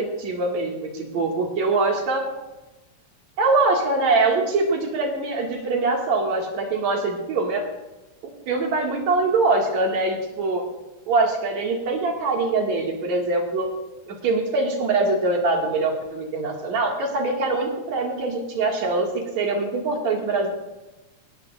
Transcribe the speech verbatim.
perspectiva mesmo, tipo, porque o Oscar é o Oscar, né? É um tipo de, premia, de premiação, eu acho, pra quem gosta de filme. É, o filme vai muito além do Oscar, né? E, tipo, o Oscar, ele tem a carinha dele, por exemplo. Eu fiquei muito feliz com o Brasil ter levado o melhor filme internacional, porque eu sabia que era o único prêmio que a gente tinha chance e que seria muito importante o Brasil